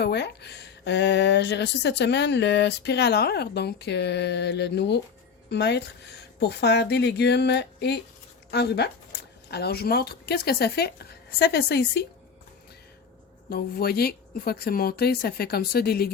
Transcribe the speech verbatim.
Tupperware. Euh, j'ai reçu cette semaine le spiraleur, donc euh, le nouveau mètre pour faire des légumes et en ruban. Alors je vous montre qu'est-ce que ça fait. Ça fait ça ici. Donc vous voyez, une fois que c'est monté, ça fait comme ça des légumes.